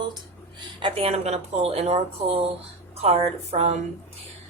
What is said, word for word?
At the end, I'm going to pull an oracle card from